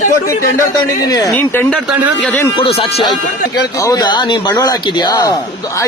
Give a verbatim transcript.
Tender ತಗೊಂಡಿದ್ದೀನಿ. ನೀನ್ tender ತಗೊಂಡಿರೋದಕ್ಕೆ ಅದೇನ್ ಕೊಡು ಸಾಕ್ಷಿ ಆಯ್ತು. ಹೌದಾ, ನೀನ್ ಬಂಡವಾಳ ಹಾಕಿದ್ಯಾ?